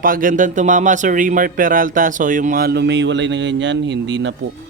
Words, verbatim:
Pagandang tumama Sir Rimar Peralta. So yung mga lumiwalay na ganyan, hindi na po